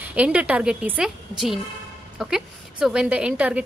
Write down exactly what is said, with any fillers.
end target is a gene. Okay, so when the end target